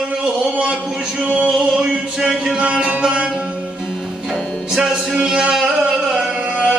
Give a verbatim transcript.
Homa kuşu yükseklerden sesler